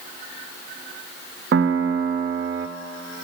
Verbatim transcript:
(no speech)